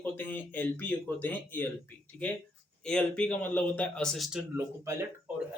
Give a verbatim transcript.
होते हैं, एलपी एक होते हैं एएलपी। ठीक है, एएलपी का मतलब होता है असिस्टेंट लोको पायलट और